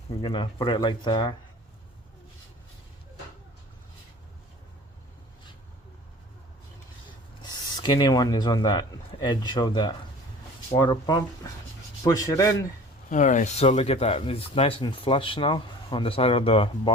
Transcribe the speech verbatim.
We're gonna put it like that. Skinny one is on that edge of the water pump. Push it in. Alright, so look at that. It's nice and flush now on the side of the bottom.